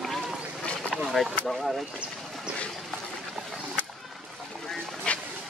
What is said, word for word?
Right, right.